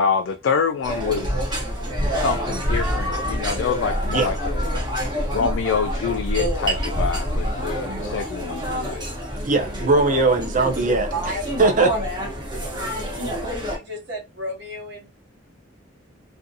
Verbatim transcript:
Uh, the third one was something different. You know, there was like more yeah. like a Romeo Juliet type of vibe, but the second one was like, yeah, Romeo and Zombie-ette. You just said Romeo and